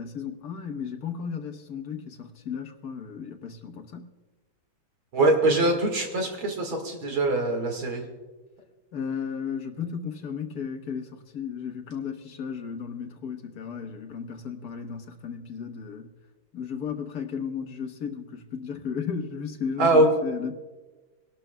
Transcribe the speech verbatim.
la saison un, mais j'ai pas encore regardé la saison deux qui est sortie là, je crois, euh, il y a pas si longtemps que ça. Ouais, bah, j'ai un doute, je suis pas sûr qu'elle soit sortie déjà la, la série. Euh, je peux te confirmer qu'elle qu'elle est sortie. J'ai vu plein d'affichages dans le métro, et cetera. Et j'ai vu plein de personnes parler d'un certain épisode. euh, donc je vois à peu près à quel moment du jeu c'est, donc je peux te dire que j'ai vu ce que les gens Ah, ont ok. fait là.